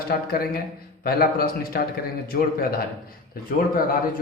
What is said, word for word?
Start करेंगे। पहला प्रश्न स्टार्ट करेंगे जोड़ पे आधारित। तो जोड़ पे आधारित